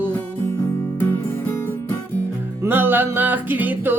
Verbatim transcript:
На ланах квіту